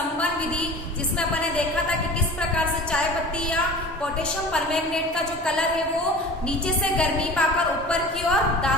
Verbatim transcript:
संबंध विधि, जिसमें अपन ने देखा था कि किस प्रकार से चाय पत्ती या पोटेशियम परमैंगनेट का जो कलर है वो नीचे से गर्मी पाकर ऊपर की ओर